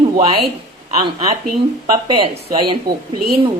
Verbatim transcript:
white ang ating papel. So, ayan po, plain